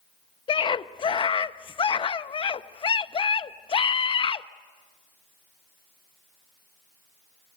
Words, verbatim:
(no speech)